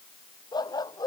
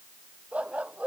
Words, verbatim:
(no speech)